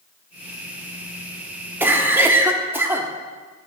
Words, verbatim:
(no speech)